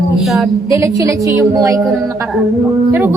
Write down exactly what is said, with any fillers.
Sa diretso-diretso yung buhay ko nung nakaraan. Pero